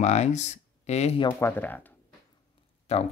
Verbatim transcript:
mais R ao quadrado. Então,